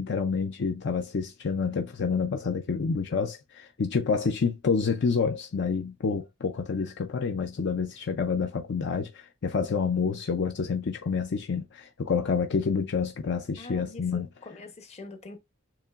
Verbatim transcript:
literalmente tava assistindo até por semana passada aquele do Chelsea. E, tipo, assisti todos os episódios. Daí, por, por conta disso que eu parei. Mas toda vez que chegava da faculdade, ia fazer o almoço, eu gosto sempre de comer assistindo. Eu colocava aquele do Chelsea pra assistir, Ah, assim, isso, mano. comer assistindo tem